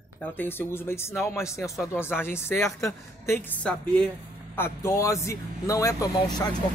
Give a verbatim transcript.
ela tem seu uso medicinal, mas tem a sua dosagem certa, tem que saber a dose, não é tomar um chá de qualquer